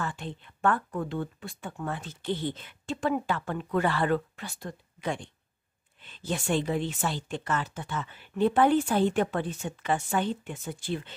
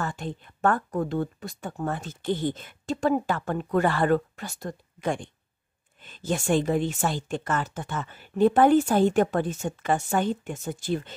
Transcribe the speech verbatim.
साथै बाघको दूध पुस्तकमाथि केही टिप्पण टापन कुराहरू प्रस्तुत गरे। यसै गरी साहित्यकार तथा नेपाली साहित्य परिषदका साहित्य सचिव